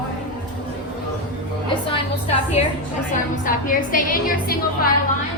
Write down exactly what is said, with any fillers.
This line will stop here. This line will stop here. Stay in your single file line.